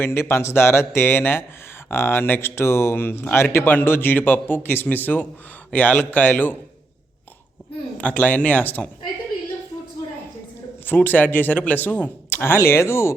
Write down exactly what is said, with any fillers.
పిండి, పంచదార, తేనె, నెక్స్ట్ అరటిపండు, జీడిపప్పు, కిస్మిస్, యాలక్కాయలు అట్లా అన్నీ వేస్తాం. ఫ్రూట్స్ యాడ్ చేశారు ప్లస్ లేదు